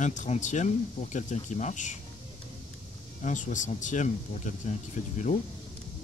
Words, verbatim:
un trentième pour quelqu'un qui marche, un soixantième pour quelqu'un qui fait du vélo,